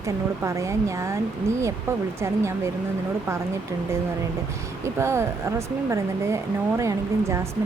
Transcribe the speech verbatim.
എന്നോട് പറയാൻ ഞാൻ നീ എപ്പോൾ വിളിച്ചാലും ഞാൻ വരുന്നത് നിന്നോട് പറഞ്ഞിട്ടുണ്ട് എന്ന് പറയുന്നുണ്ട്. ഇപ്പോൾ റസ്മിൻ പറയുന്നുണ്ട് നോറയാണെങ്കിലും ജാസ്മിൻ